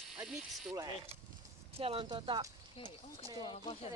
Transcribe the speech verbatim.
Ai miksi tulee? Siellä on tota... Hei, onko tuolla vasemmalla?